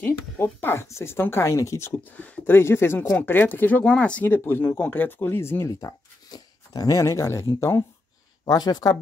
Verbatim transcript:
aqui. Opa, vocês estão caindo aqui, desculpa. três G fez um concreto aqui, jogou uma massinha depois, mas o concreto ficou lisinho ali, tá? Tá vendo aí, galera? Então, eu acho que vai ficar